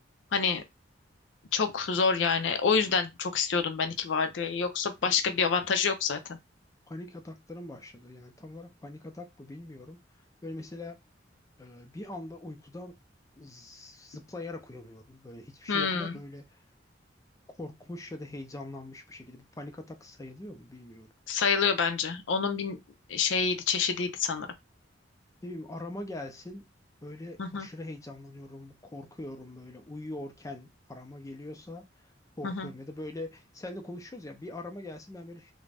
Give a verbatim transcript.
Hani çok zor yani. O yüzden çok istiyordum ben iki vardiyayı. Yoksa başka bir avantajı yok zaten. Panik ataklarım başladı. Yani tam olarak panik atak mı bilmiyorum. Böyle mesela e, bir anda uykudan zıplayarak uyanıyorum. Böyle hiçbir şey yapmadan Hmm. böyle korkmuş ya da heyecanlanmış bir şekilde. Bu panik atak sayılıyor mu bilmiyorum. Sayılıyor bence. Onun bir şeyiydi, çeşidiydi sanırım. Ne bileyim arama gelsin böyle Hı hı, aşırı heyecanlanıyorum, korkuyorum böyle uyuyorken arama geliyorsa hı hı. korkuyorum ya da böyle seninle konuşuyoruz ya bir arama gelsin ben böyle